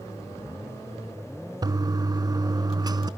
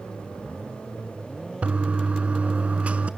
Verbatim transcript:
(no speech)